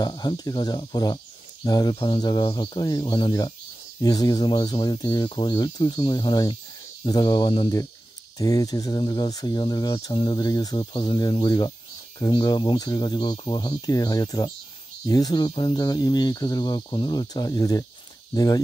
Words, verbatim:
함께 가자. 보라, 나를 파는 자가 가까이 왔느니라. 예수께서 말씀하실 때에 곧 열둘 중의 하나인 유다가 왔는데 대제사장들과 서기관들과 장로들에게서 파손된 무리가 금과 몽치를 가지고 그와 함께 하였더라. 예수를 파는 자가 이미 그들과 고뇌를 짜 이르되 내가